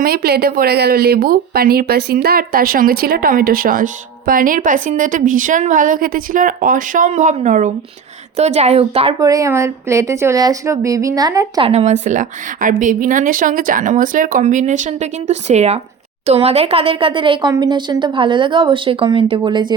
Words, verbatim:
আমি প্লেটে পড়ে গেল লেবু, পানির পাসিন্দা আর তার সঙ্গে ছিল টমেটো সস। পানির পাসিন্দাটা ভীষণ ভালো খেতে ছিল আর অসম্ভব নরম। তো যাই হোক, তারপরেই আমার প্লেটে চলে আসলো বেবি নান আর চানা মশলা। আর বেবি নানের সঙ্গে চানা মশলার কম্বিনেশনটা কিন্তু সেরা। তোমাদের কাদের কাদের এই কম্বিনেশনটা ভালো লাগে অবশ্যই কমেন্টে বলে যে